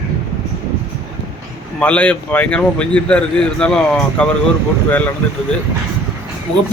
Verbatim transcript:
மழை பயங்கரமாக பெஞ்சிட்டு தான் இருக்குது. இருந்தாலும் கவர் கவர் போட்டு வேலை நடந்துகிட்ருக்கு. முகப்பு